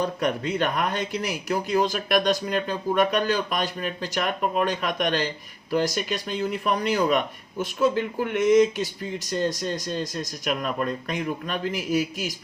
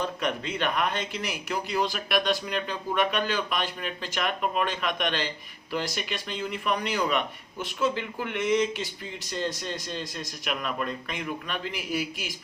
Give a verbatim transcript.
कर भी रहा है कि नहीं, क्योंकि हो सकता है दस मिनट में पूरा कर ले और पाँच मिनट में चाट पकौड़े खाता रहे, तो ऐसे केस में यूनिफॉर्म नहीं होगा। उसको बिल्कुल एक स्पीड से ऐसे ऐसे ऐसे ऐसे चलना पड़ेगा, कहीं रुकना भी नहीं, एक ही